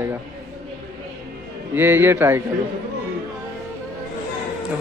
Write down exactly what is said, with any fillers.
ये ये ट्राई करो।